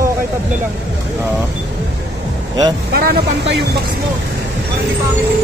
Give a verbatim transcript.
Okay, tabla lang. Oo. Yan. Para na pantay yung box mo. Para di pangit.